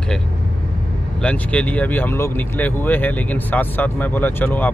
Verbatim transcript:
lunch के लिए अभी हम लोग निकले हुए हैं, लेकिन साथ साथ मैं बोला चलो आप